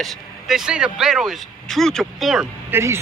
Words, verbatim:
They say the battle is true to form, that he's